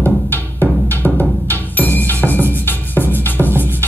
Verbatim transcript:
(no speech)